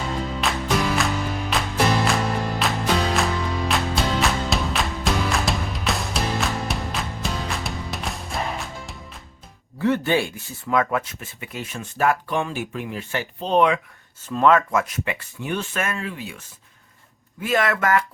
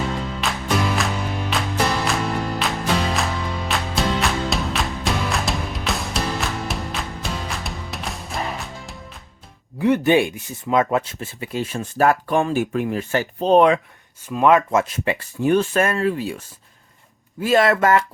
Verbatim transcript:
Good day, this is smartwatch specifications dot com, the premier site for smartwatch specs, news, and reviews. We are back